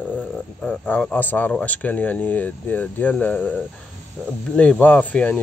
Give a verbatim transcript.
اسعار واشكال يعني ديال لي باف يعني